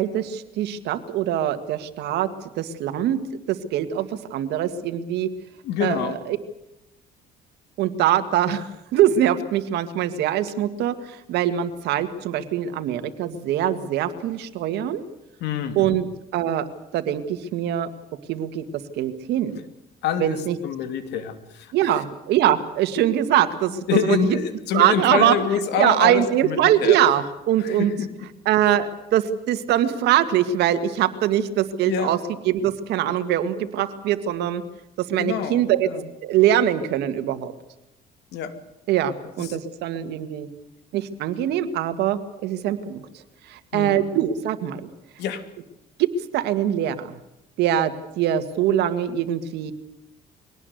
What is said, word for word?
das die Stadt oder der Staat, das Land, das Geld auf was anderes irgendwie, Genau. äh, und da da das nervt mich manchmal sehr als Mutter, weil man zahlt zum Beispiel in Amerika sehr, sehr viel Steuern Mhm. und, äh, da denke ich mir: „Okay, wo geht das Geld hin?“ Wenn's Alles nicht zum Militär. ja, ja, äh, schön gesagt. Das das wollte ich jetzt nicht Zum sagen, im Fall der aber U S A ja, in alles dem zum Fall Militär. ja. Und und, äh, das ist dann fraglich, weil ich habe da nicht das Geld Ja, ausgegeben, dass keine Ahnung wer umgebracht wird, sondern dass meine genau. Kinder jetzt Ja. lernen können überhaupt. Ja. Ja, und das ist dann irgendwie nicht angenehm, aber es ist ein Punkt. Äh, Mhm. du, sag mal, Ja. gibt's da einen Lehrer, der dir so lange irgendwie